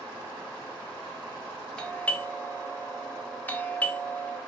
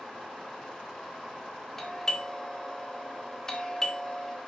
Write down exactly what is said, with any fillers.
(no speech)